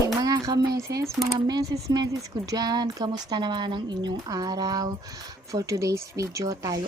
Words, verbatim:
Mga kameses, mga meses-meses ko dyan, kamusta naman ang inyong araw? For today's video, tayo